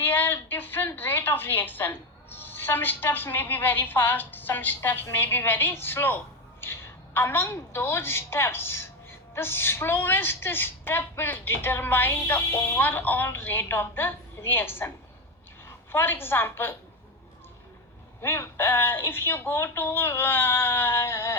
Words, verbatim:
there are different rate of reaction. Some steps may be very fast, some steps may be very slow. Among those steps, the slowest step will determine the overall rate of the reaction. For example, we, uh, if you go to uh,